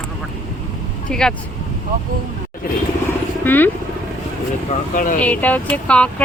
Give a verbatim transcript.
ঠিক আছে। হুম, এটা হচ্ছে কাঁকড়া।